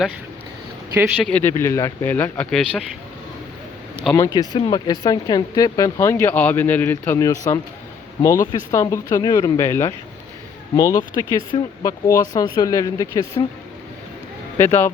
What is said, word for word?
Kevşek edebilirler beyler arkadaşlar. Aman kesin bak, Esenkent'te ben hangi A V M'leri tanıyorsam, Mall of İstanbul'u tanıyorum beyler. Mall of'ta kesin bak, o asansörlerinde kesin bedava